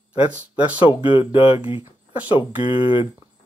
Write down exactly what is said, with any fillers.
That's that's so good, Dougie. That's so good.